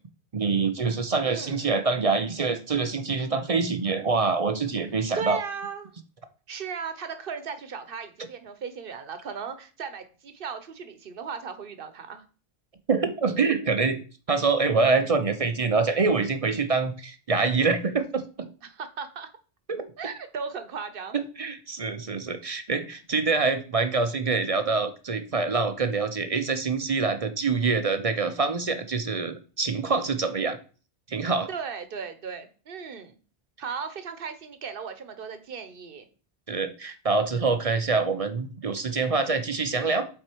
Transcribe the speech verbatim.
你就是上个星期来当牙医，现在这个星期是当飞行员，哇，我自己也可以想到。对啊，是啊，他的客人再去找他，已经变成飞行员了，可能再买机票出去旅行的话，才会遇到他。可能他说，哎，我要来坐你的飞机，然后讲，哎，我已经回去当牙医了。都很夸张。是是是，哎，今天还蛮高兴跟你聊到这一块，让我更了解，哎，在新西兰的就业的那个方向，就是情况是怎么样，挺好的。对对对，嗯，好，非常开心你给了我这么多的建议。对，然后之后看一下，我们有时间的话再继续详聊。